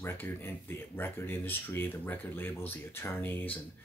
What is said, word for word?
record in the record industry, the record labels, the attorneys, and